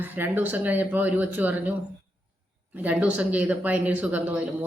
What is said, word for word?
രണ്ട് ദിവസം കഴിഞ്ഞപ്പോൾ ഒരു കൊച്ചു പറഞ്ഞു രണ്ട് ദിവസം ചെയ്തപ്പോൾ അതിൻ്റെ ഒരു സുഖം തോന്നില്ല.